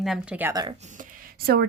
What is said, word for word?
them together. So we're